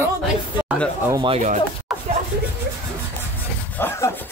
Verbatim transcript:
Oh, no, oh my god.